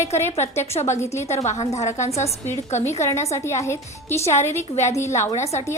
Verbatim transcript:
पुणेकरे प्रत्यक्ष बघितली तर वाहनधारकांचा स्पीड कमी करण्यासाठी आहेत की शारीरिक व्याधी लावण्यासाठी